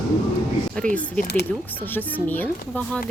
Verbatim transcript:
Рис від Делюкс, жасмін, вага